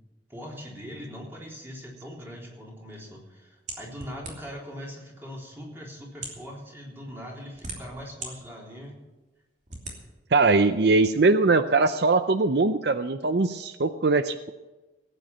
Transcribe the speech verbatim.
o porte dele não parecia ser tão grande quando começou. Aí do nada o cara começa ficando super, super forte, e do nada ele fica o cara mais forte do anime. Cara, e, e é isso mesmo, né? O cara sola todo mundo, cara. Não toma um soco, né? Tipo,